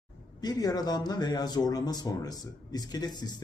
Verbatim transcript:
Bir yaralanma veya zorlama sonrası iskelet sistemi